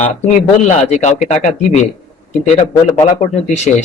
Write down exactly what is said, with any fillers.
তুমি বললা যে কাউকে টাকা দিবে, কিন্তু এটা বলা পর্যন্ত শেষ।